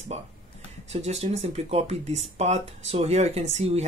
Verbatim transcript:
bar. So just you know simply copy this path. So here you can see we